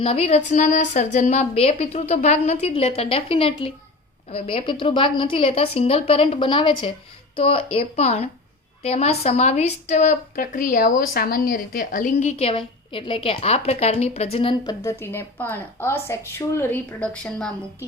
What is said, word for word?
નવી રચનાના સર્જનમાં બે પિતૃ તો ભાગ નથી જ લેતા ડેફિનેટલી. હવે બે પિતૃ ભાગ નથી લેતા, સિંગલ પેરેન્ટ બનાવે છે તો એ પણ તેમાં સમાવિષ્ટ પ્રક્રિયાઓ સામાન્ય રીતે અલિંગી કહેવાય. એટલે કે આ પ્રકારની પ્રજનન પદ્ધતિને પણ અસેક્સ્યુઅલ રિપ્રોડક્શનમાં મૂકી